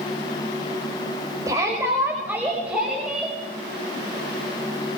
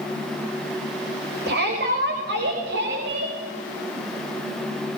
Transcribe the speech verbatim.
Ten dollars? Are you kidding me?